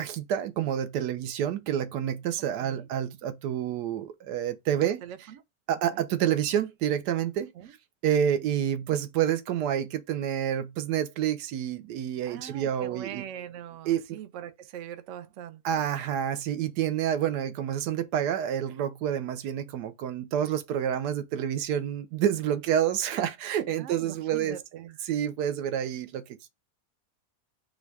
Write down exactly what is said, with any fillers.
cajita como de televisión que la conectas al al a tu, eh, T ¿Al V, teléfono? a a Ujú. a tu televisión directamente, Okey. eh, y pues puedes como ahí que tener, pues, Netflix y y Ah, qué HBO y bueno. y y Sí, para que se divierta bastante. Ajá, sí, y tiene, bueno, como esas son de paga, el Roku además viene como con todos los programas de televisión desbloqueados, Ah, entonces puedes imagínate. sí, puedes ver ahí lo que qui